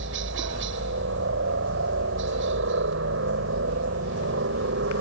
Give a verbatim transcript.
(no speech)